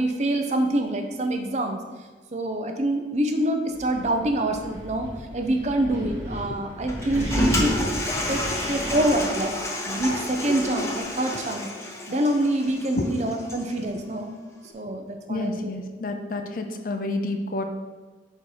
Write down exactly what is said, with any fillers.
we fail something like some exams. So I think we should not start doubting ourselves now, like we can't do it. uh, I think we should take step forward, like give second chance, like third chance, then only we can build our confidence now. So that's what I'm Yes, saying. yes, that that hits a very deep chord